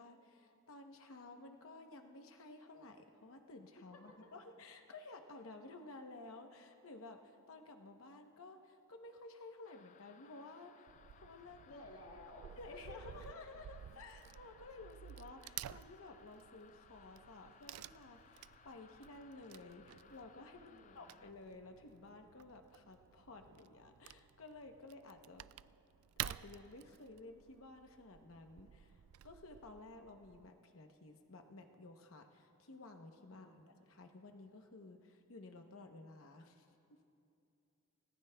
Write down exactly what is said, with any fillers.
ตอนเช้ามันก็ยังไม่ใช่เท่าไหร่เพราะว่าตื่นเช้ามาก็ก็อยากอาบน้ำไปทำงานแล้ว หรือแบบตอนกลับมาบ้านก็ก็ไม่ค่อยใช่เท่าไหร่เหมือนกัน เพราะว่าเพราะว่าเลิก เหนื่อยแล้ว เหนื่อยแล้ว เราก็เลยรู้สึกว่าการที่แบบเราซื้อคอร์สอะเพื่อที่จะไปที่นั่นเลย เราก็ให้มันจบไปเลยแล้วถึงบ้านก็แบบพักผ่อนอย่างเงี้ยก็เลยก็เลยอาจจะอาจจะยังไม่เคยเล่นที่บ้านขนาดนั้น ก็คือตอนแรกเรามีแมทพิลาทิสแบบแมทโยคะที่วางไว้ที่บ้านแต่สุดท้ายทุกวันนี้ก็คืออยู่ในรถตลอดเวลา